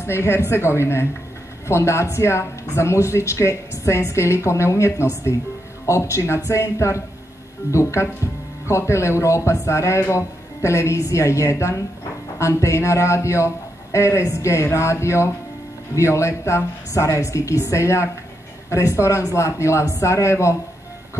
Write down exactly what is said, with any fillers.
Bosne i Hercegovine, Fondacija za muzičke, scenske i likovne umjetnosti, Općina Centar, Dukat, Hotel Europa Sarajevo, Televizija jedan, Antena radio, R S G radio, Violeta, Sarajevski kiseljak, Restoran Zlatni lav Sarajevo,